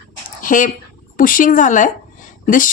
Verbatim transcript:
हे पुशिंग झालं आहे. दिस